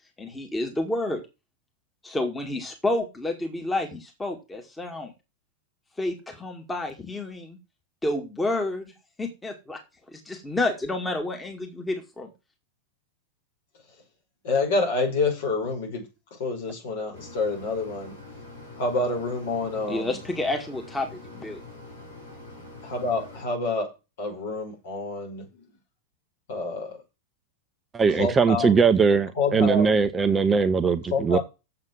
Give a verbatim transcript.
and he is the word. So when he spoke, let there be light, he spoke that sound. Faith come by hearing the word. It's just nuts. It don't matter what angle you hit it from. Yeah, I got an idea for a room. We could close this one out and start another one. How about a room on? Um, yeah, let's pick an actual topic and build. How about how about a room on? Uh, hey, and come together in the name in the name of the.